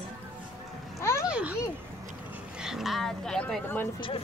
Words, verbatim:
Ah, ya tuh demen